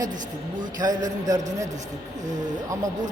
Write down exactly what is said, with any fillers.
düştük. Bu hikayelerin derdine düştük. Ee, ama burada